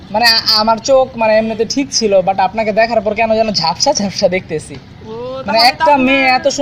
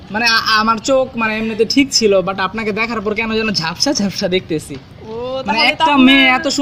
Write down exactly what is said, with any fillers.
মানে আমার চোখ মানে এমনিতে ঠিক ছিল, বাট আপনাকে দেখার পর কেন যেন ঝাপসা ঝাপসা দেখতেছি। মানে একটা মেয়ে এত